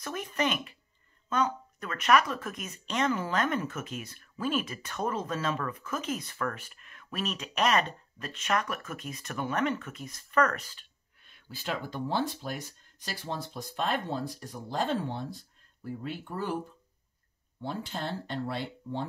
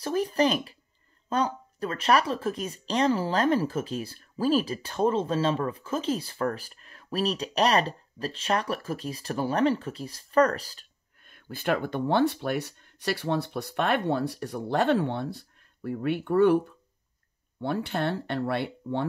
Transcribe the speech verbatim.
So we think, well, there were chocolate cookies and lemon cookies. We need to total the number of cookies first. We need to add the chocolate cookies to the lemon cookies first. We start with the ones place. Six ones plus five ones is eleven ones. We regroup one ten and write one